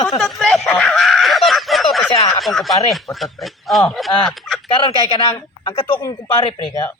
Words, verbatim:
Putot pre. Oh, putot, putot siya akong kumpare. Putot pre. Oh, ah, karon kay kanang ang kato akong kumpare pre ka.